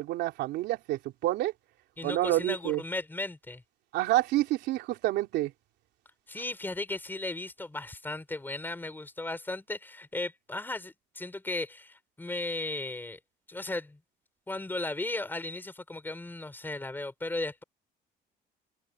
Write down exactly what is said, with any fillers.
alguna familia, se supone. Y no, no cocina gourmetmente. Ajá, sí, sí, sí, justamente. Sí, fíjate que sí la he visto bastante buena, me gustó bastante. Eh, ajá, siento que me... O sea, cuando la vi al inicio fue como que, mm, no sé, la veo, pero después